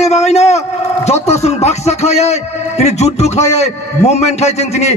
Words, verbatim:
बाङाइनो जतसं बाक्सा खालाय तिनी जुद्ध खालाय मुभमेन्ट खालाय तिनी